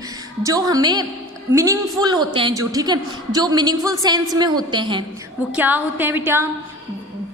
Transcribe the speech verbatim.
जो हमें मीनिंगफुल होते हैं, जो ठीक है जो मीनिंगफुल सेंस में होते हैं वो क्या होते हैं बेटा,